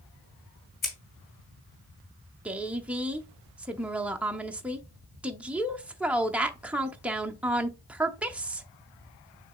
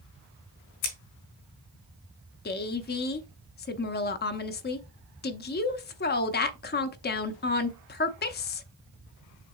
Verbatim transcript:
Davy, said Marilla ominously, did you throw that conch down on purpose?